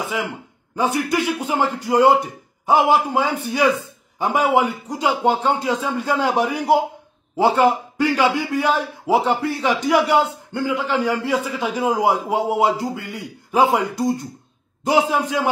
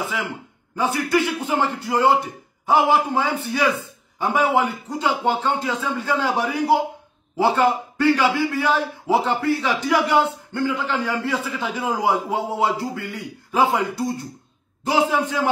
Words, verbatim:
Sema. Na sitishi kusema kitu yoyote. Hawa watu ma M C S ambayo walikuja kwa county assembly jana ya Baringo wakapinga B B I, wakapinga tear gas. Mimi nataka niambie Secretary General wa, wa, wa, wa Jubilee Raphael Tuju, those M C M